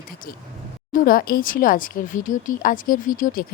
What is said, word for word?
থাকি। বন্ধুরা, এই ছিল আজকের ভিডিওটি। আজকের ভিডিওটি